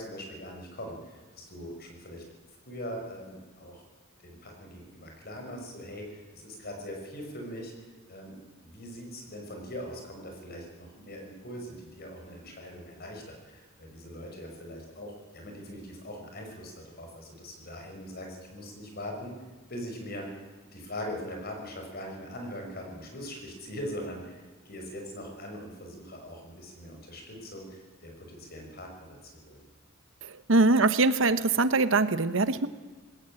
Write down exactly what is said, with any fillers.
zum Beispiel gar nicht kommen, dass du schon vielleicht früher ähm, auch dem Partner gegenüber klar machst, so hey, es ist gerade sehr viel für mich, ähm, wie sieht es denn von dir aus, kommen da vielleicht noch mehr Impulse, die dir auch eine Entscheidung erleichtern, weil diese Leute ja vielleicht auch, die haben ja definitiv auch einen Einfluss darauf, also dass du dahin sagst, ich muss nicht warten, bis ich mir die Frage von der Partnerschaft gar nicht mehr anhören kann und Schlussstrich ziehe, sondern gehe es jetzt noch an und versuche auch ein bisschen mehr Unterstützung der potenziellen Partner dazu holen. Mhm, auf jeden Fall interessanter Gedanke, den werde ich